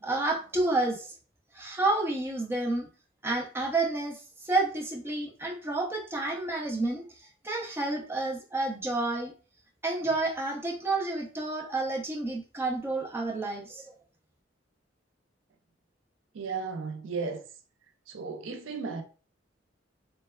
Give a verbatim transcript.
Uh, up to us how we use them, and awareness, self discipline, and proper time management can help us uh, joy, enjoy and technology without uh, letting it control our lives. Yeah, yes. So if we ma-